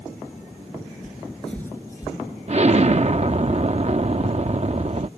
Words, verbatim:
(no speech)